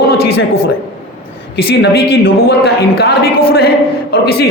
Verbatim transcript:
दोनों चीज़ें कुफ्र है। किसी नबी की नबूवत का इनकार भी कुफ्र है और किसी